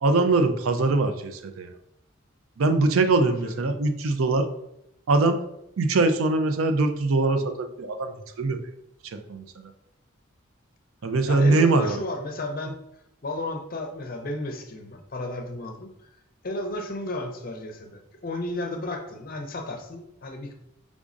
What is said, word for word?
Adamların pazarı var C S'de ya. Ben bıçak alıyorum mesela üç yüz dolar. Adam üç ay sonra mesela dört yüz dolara satabiliyor. Adam yatırım yapıyor bıçakla mesela. Ya mesela yani Neymar şu var. Mesela ben Valorant'ta mesela benim de skillim var. Para verdim aldım. En azından şunun garantisi var C S'de. Oyunu ileride bıraktığında hani satarsın. Hani bir